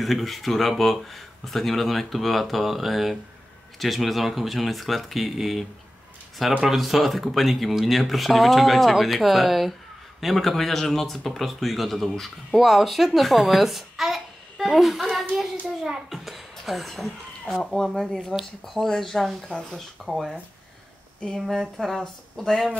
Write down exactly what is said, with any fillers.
tego szczura, bo ostatnim razem jak tu była, to yy, chcieliśmy go z Amelką wyciągnąć z klatki i Sara prawie dostała ataku paniki. Mówi, nie, proszę nie wyciągajcie go, okay. nie chcę. No i Amelka powiedziała, że w nocy po prostu i go da do łóżka. Wow, świetny pomysł. Ale ona wie, że to żart. Słuchajcie, u Ameli jest właśnie koleżanka ze szkoły i my teraz udajemy,